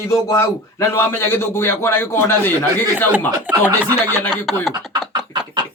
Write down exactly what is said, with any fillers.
ithũngũ hau na nĩ wamenya gĩthũngũ gĩakwa na gĩkorwo na thĩna gĩgĩkauma tondũ ndĩciragia na Gĩkũyũ